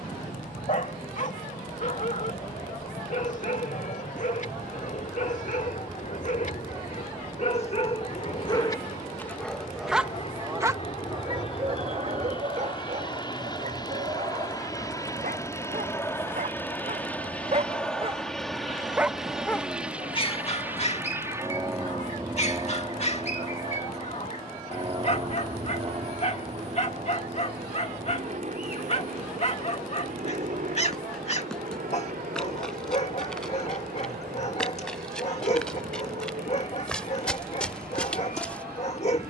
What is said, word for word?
Whoa.